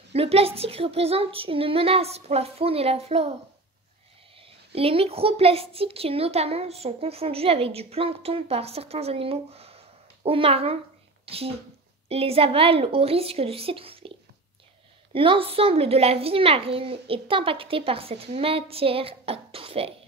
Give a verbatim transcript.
Le plastique représente une menace pour la faune et la flore. Les microplastiques notamment sont confondus avec du plancton par certains animaux marins qui les avalent au risque de s'étouffer. L'ensemble de la vie marine est impacté par cette matière à tout faire.